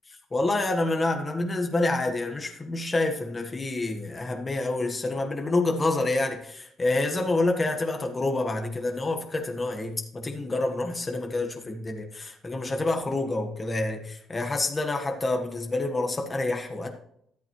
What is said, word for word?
والله انا من انا بالنسبه لي عادي يعني، مش مش شايف ان في اهميه قوي للسينما من من وجهه نظري يعني. يعني زي ما بقول لك، هي هتبقى تجربه بعد كده، ان هو فكره ان هو ايه، ما تيجي نجرب نروح السينما كده نشوف الدنيا. لكن مش هتبقى خروجه وكده يعني. يعني حاسس ان انا حتى بالنسبه لي المنصات اريح وقت